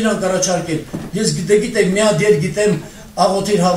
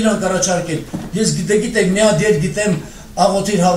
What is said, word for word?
Իրան կառաջարկել։ Ես գիտեք մի հատ ել գիտեմ աղոթիր